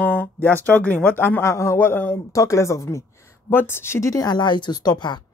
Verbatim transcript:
uh, they are struggling. What I'm uh, what uh, talk less of me. But she didn't allow it to stop her.